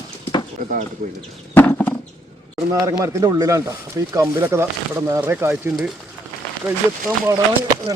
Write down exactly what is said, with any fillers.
താഴത്ത് പോയിട്ട് നാരങ്ങ മരത്തിൻ്റെ ഉള്ളിലാണ് കേട്ടോ. അപ്പോൾ ഈ കമ്പിലൊക്കെ ഇവിടെ നിറയെ കായ്ച്ചുണ്ട്. കയ്യെത്താൻ പാടാണ്.